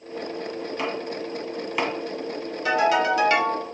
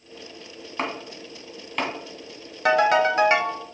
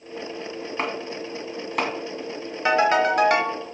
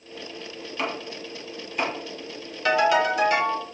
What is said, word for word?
(no speech)